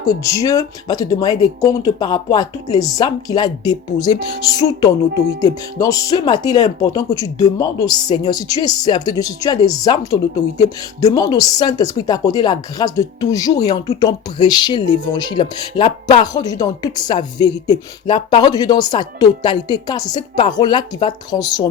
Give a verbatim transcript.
que Dieu va te demander des comptes par rapport à toutes les âmes qu'il a déposées sous ton autorité. Donc ce matin, il est important que tu demandes au Seigneur, si tu es serviteur de Dieu, si tu as des âmes sous ton autorité, demande au Saint-Esprit de t'accorder la grâce de toujours et en tout temps prêcher l'évangile, la parole de Dieu dans toute sa vérité, la parole de Dieu dans sa totalité, car c'est cette parole-là qui va transformer